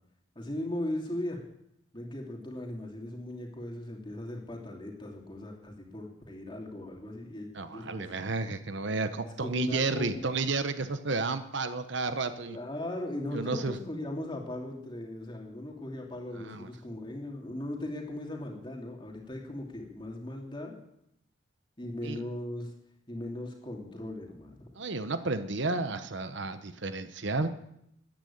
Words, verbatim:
Así mismo vivir su vida. Ven que de pronto la animación es un muñeco de esos, empieza a hacer pataletas o cosas así por pedir algo o algo así. Y No, vale, ellos, me deja que, que no vea como Tom y Jerry, Tom y Jerry, que esos se daban palo cada rato y, claro, y y uno nosotros se. nos cogíamos a palo entre, o sea, uno cogía a palo a los Ah, otros bueno. como vengan, uno no tenía como esa maldad, ¿no? Ahorita hay como que más maldad y Y, menos, y menos control, hermano. no, y uno aprendía a, sa- a diferenciar